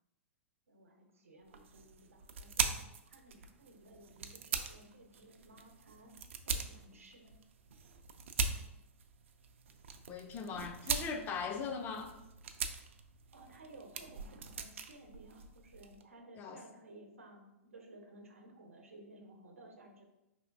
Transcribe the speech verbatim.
围片包染，它是白色的吗？哦，它有各种各样的馅料，就是它的馅可以放，就是可能传统的是那种红豆馅儿制。